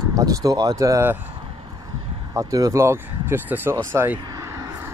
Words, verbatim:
I just thought I'd uh, I'd do a vlog just to sort of say